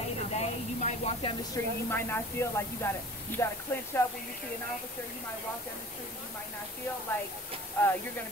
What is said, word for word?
Day to day, you might walk down the street and you might not feel like you gotta you gotta clinch up when you see an officer. You might walk down the street and you might not feel like uh, you're gonna